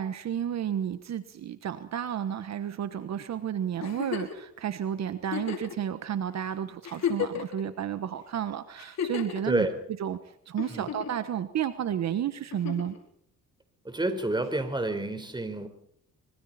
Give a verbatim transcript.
是因为你自己长大了呢，还是说整个社会的年味儿开始有点淡？因为之前有看到大家都吐槽春晚嘛，说越办越不好看了，所以你觉得对。这种从小到大这种变化的原因是什么呢？我觉得主要变化的原因是因